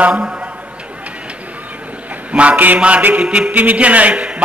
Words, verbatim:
মাকে মা ডেকে তৃপ্তি মিটে নাই।